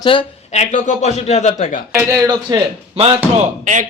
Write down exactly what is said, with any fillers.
এক লক্ষ পঁয়ষট্টি হাজার টাকা। এটা হচ্ছে মাত্র এক